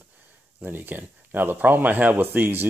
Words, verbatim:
And then you can. Now the problem I have with these,